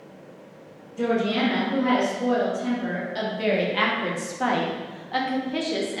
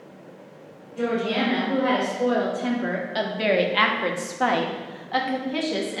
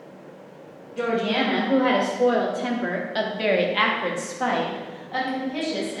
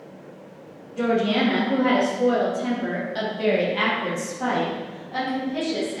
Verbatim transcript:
Georgiana, who had a spoiled temper, a very acrid spite, a capricious